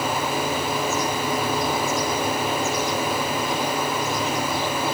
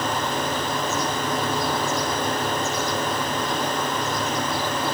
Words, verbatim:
(no speech)